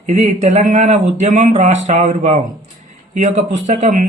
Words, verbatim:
ఇది తెలంగాణ ఉద్యమం రాష్ట్ర ఆవిర్భావం. ఈ యొక్క పుస్తకం